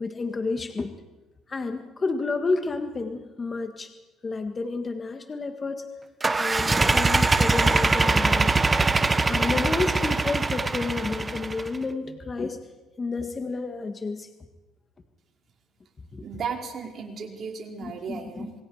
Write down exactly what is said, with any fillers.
with encouragement. And could global campaign much like the international efforts and are most people talking about environment crisis in the similar urgency? That's an intriguing idea, you know.